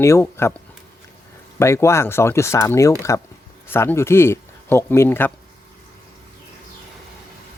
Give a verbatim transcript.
นิ้วครับใบกว้าง สองจุดสาม นิ้วครับสันอยู่ที่หกมิลครับ